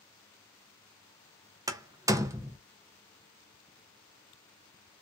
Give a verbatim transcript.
(no speech)